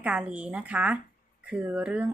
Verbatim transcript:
กาลีนะคะคือเรื่อง